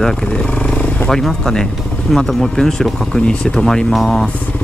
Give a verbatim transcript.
だけで分かりますかね。またもう一遍後ろ確認して止まります。